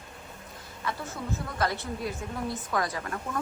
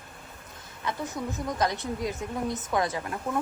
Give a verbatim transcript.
এত সুন্দর সুন্দর কালেকশন ভিউয়ার্স, এগুলো মিস করা যাবে না। কোনো